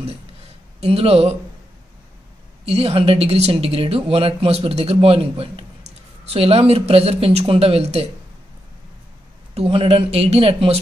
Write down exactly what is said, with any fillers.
ఇందులో ఇది hundred degree centigrade one atmosphere దగ్గర బాయిలింగ్ పాయింట్. సో ఇలా మీరు ప్రెజర్ పెంచుకుంటూ వెళ్తే two hundred and eighteen atmosphere